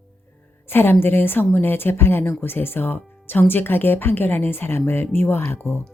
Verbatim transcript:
사람들은 성문에 재판하는 곳에서 정직하게 판결하는 사람을 미워하고